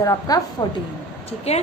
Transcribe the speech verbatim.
आपका फोर्टीन, ठीक है।